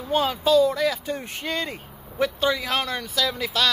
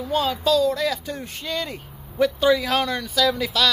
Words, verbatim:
one Ford F two Shitty with three hundred seventy-five